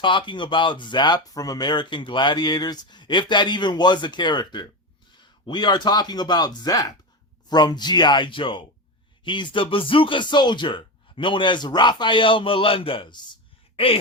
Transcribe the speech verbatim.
talking about Zap from American Gladiators, if that even was a character. We are talking about Zap from G I Joe. He's the bazooka soldier known as Rafael Melendez.